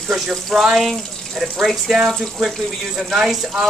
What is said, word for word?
because you're frying and it breaks down too quickly. We use a nice olive.